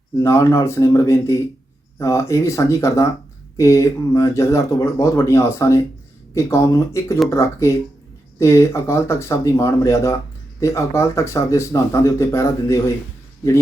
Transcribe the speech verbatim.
ਨਾਲ ਨਾਲ ਸਿਨੇਮਰ ਬੇਨਤੀ ਇਹ ਵੀ ਸਾਂਝੀ ਕਰਦਾ ਕਿ ਜਥੇਦਾਰ ਤੋਂ ਬਹੁਤ ਵੱਡੀਆਂ ਆਸਾਂ ਨੇ ਕਿ ਕੌਮ ਨੂੰ ਇਕਜੁੱਟ ਰੱਖ ਕੇ ਤੇ ਅਕਾਲ ਤਖਤ ਸਾਹਿਬ ਦੀ ਮਾਣ ਮਰਿਆਦਾ ਤੇ ਅਕਾਲ ਤਖਤ ਸਾਹਿਬ ਦੇ ਸਿਧਾਂਤਾਂ ਦੇ ਉੱਤੇ ਪਹਿਰਾ ਦਿੰਦੇ ਹੋਏ